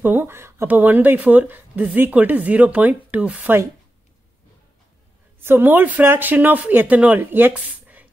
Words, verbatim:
போவோம். அப்போ one by four this is equal to zero point two five. So mole fraction of ethanol X